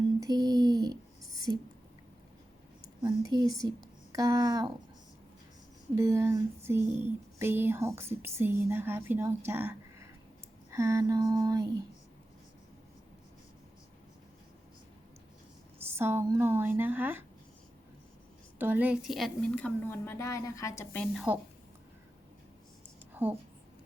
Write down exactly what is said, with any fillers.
วันที่สิบวันที่สิบเก้าเดือนสี่ปีหกสิบสี่นะคะพี่น้องจ๋าฮานอยสองหน่อยนะคะตัวเลขที่แอดมินคำนวณมาได้นะคะจะเป็นหก หก